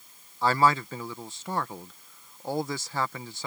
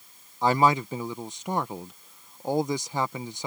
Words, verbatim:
I might have been a little startled. All this happened in such